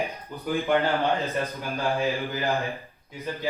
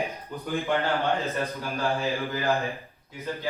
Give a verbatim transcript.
उसको भी पढ़ना हमारा, जैसे अश्वगंधा है, एलोवेरा है, तो ये सब क्या